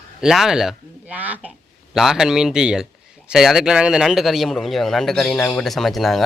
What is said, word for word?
லாகல log n log n மீன் தீயல். சரி, அதுக்குள்ள நாங்கள் இந்த நண்டு கறியை மட்டும் கொஞ்சம் நண்டு கறி நாங்கள் வீட்டை சமைச்சினாங்க.